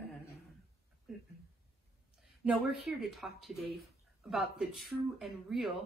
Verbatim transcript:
Uh, no, we're here to talk today about the true and real